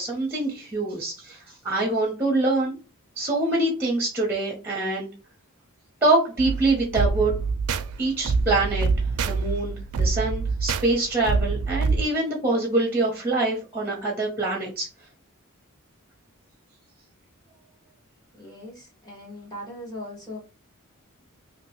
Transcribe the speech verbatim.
something huge. I want to learn so many things today and talk deeply with about each planet, the moon, the sun, space travel, and even the possibility of life on other planets. Yes, and that is also